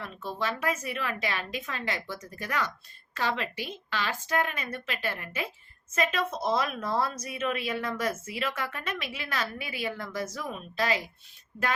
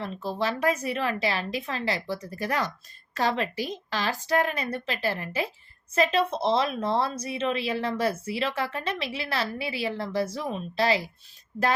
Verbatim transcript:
అనుకో one by zero అంటే undefined అయిపోతుంది కదా. కాబట్టి ఆర్ స్టార్ అని ఎందుకు పెట్టారంటే set of all non zero real numbers, zero కాకుండా మిగిలిన అన్ని రియల్ నెంబర్స్ ఉంటాయి. దా